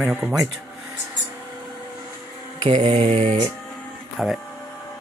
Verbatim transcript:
Bueno, como ha hecho. Que... A ver...